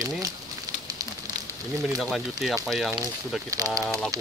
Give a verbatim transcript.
Ini ini menindaklanjuti apa yang sudah kita lakukan.